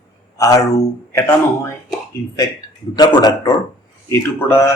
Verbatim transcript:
আৰু এটা নহয় ইনফেক্ট দুটা প্ৰডাক্টৰ এইটো প্ৰডাক্ট